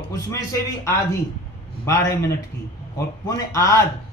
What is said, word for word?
उसमें से भी आधी बारह मिनट की, और पुनः आज